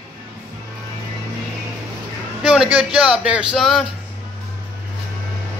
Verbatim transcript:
Doing a good job there, son.